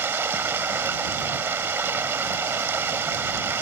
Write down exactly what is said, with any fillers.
(no speech)